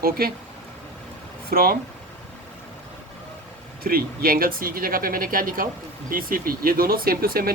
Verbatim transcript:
okay, from three, ये angle C की जगह पे मैंने क्या लिखा हो, डी सी पी, ये दोनों सेम टू सेम